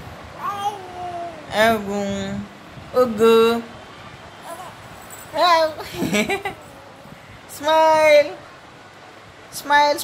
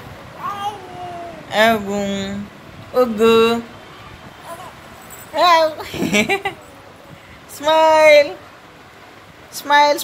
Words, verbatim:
Egun. Ugu. Smile. Smile.